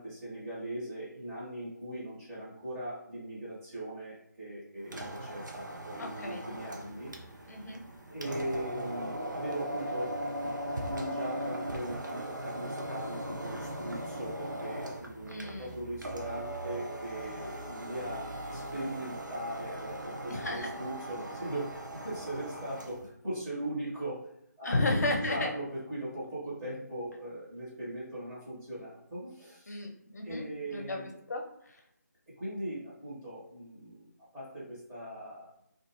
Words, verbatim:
senegalese in anni in cui non c'era ancora l'immigrazione che, che c'è stata okay. negli ultimi anni mm-hmm. e avevo appunto mangiato a questa struzzo perché mm. dopo un ristorante che mi era sperimentale questo struzzo credo essere stato forse l'unico per cui dopo poco tempo eh, l'esperimento non ha funzionato mm-hmm. e, non l'ho visto. E quindi appunto mh, a parte questa